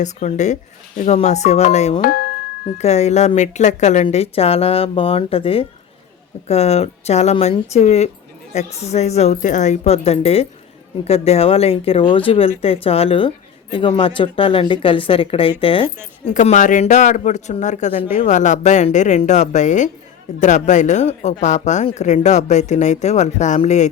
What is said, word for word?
చేసుకోండి. ఇగో మా శివాలయము. ఇంకా ఇలా మెట్లు ఎక్కాలండి, చాలా బాగుంటుంది. ఇంకా చాలా మంచి ఎక్సర్సైజ్ అవుతే అయిపోద్దండి. ఇంకా దేవాలయంకి రోజు వెళ్తే చాలు. ఇగో మా చుట్టాలండి కలిసారు ఇక్కడైతే. ఇంకా మా రెండో ఆడపడుచున్నారు కదండి, వాళ్ళ అబ్బాయి అండి, రెండో అబ్బాయి, ఇద్దరు అబ్బాయిలు ఒక పాప. ఇంకా రెండో అబ్బాయి తినైతే వాళ్ళ ఫ్యామిలీ అయితే